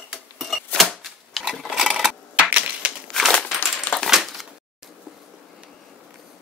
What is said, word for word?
(no speech)